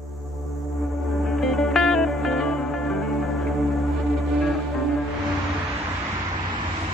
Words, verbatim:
(no speech)